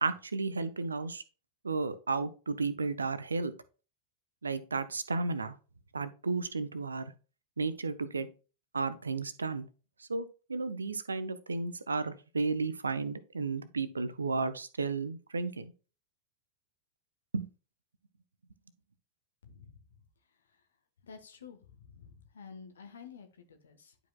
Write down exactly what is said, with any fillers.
actually helping us uh, out to rebuild our health, like that stamina, that boost into our nature to get our things done. So, you know, these kind of things are really find in the people who are still drinking. That's true. And I highly agree to this.